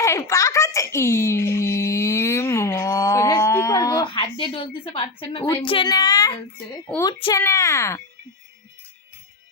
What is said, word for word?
এই পা খাচ্ছে ই কি করব হাত দিয়ে ডলতেছে পারছেন না উঠছে না উঠছে না